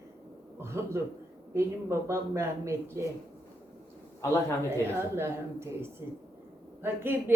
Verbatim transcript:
Oğlum, benim babam rahmetli. Allah rahmet eylesin. Allah rahmet eylesin. Fakir bir